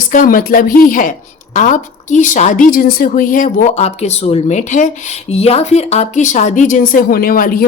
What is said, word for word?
इसका मतलब ही है आपकी शादी जिनसे हुई है वो आपके सोलमेट है, या फिर आपकी शादी जिनसे होने वाली है